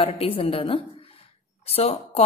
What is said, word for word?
similarities ഉണ്ടെന്ന്. So